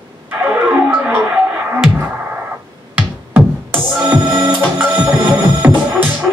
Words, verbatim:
(no speech)